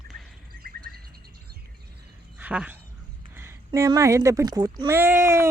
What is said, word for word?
ค่ะแน่มาเห็นแต่เป็นขุดแม่